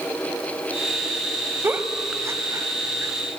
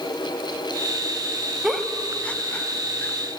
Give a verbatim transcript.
(no speech)